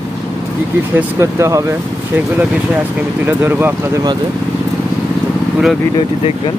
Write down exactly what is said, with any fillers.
কী কী face করতে হবে সেগুলো বিষয়ে আজকে আমি তুলে ধরবো আপনাদের মাঝে। পুরো ভিডিওটি দেখবেন।